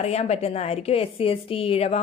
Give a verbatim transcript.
അറിയാൻ പറ്റുന്നതായിരിക്കും. S C S T Ezhava